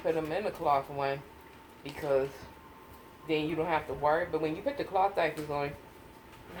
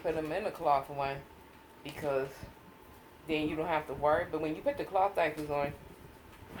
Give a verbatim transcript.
put them in the cloth one because then you don't have to worry. But when you put the cloth diapers on,